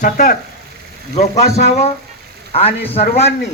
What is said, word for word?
सतत जोपासावं आणि सर्वांनी